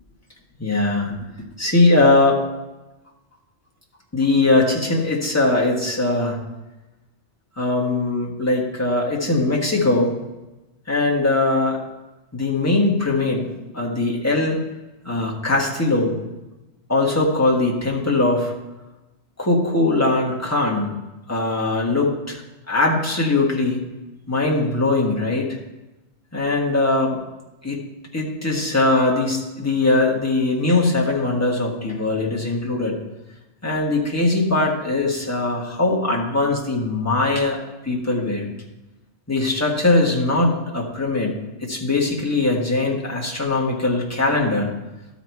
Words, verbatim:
Yeah. See, uh, the uh, Chichen Itza, it's uh, um, like uh, it's in Mexico, and uh, the main pyramid, uh, the El uh, Castillo, also called the Temple of Kukulan Khan, uh, looked absolutely mind blowing, right? And uh, it it is uh, the the uh, the new seven wonders of the world. It is included, and the crazy part is uh, how advanced the Maya people were. The structure is not a pyramid; it's basically a giant astronomical calendar